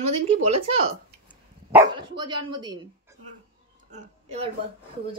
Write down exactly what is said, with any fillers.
জন্মদিন কি বলেছো? শুভ জন্মদিন। এবার বল শুভ